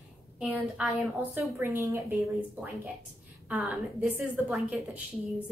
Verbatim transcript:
And I am also bringing Bailey's blanket. Um, this is the blanket that she uses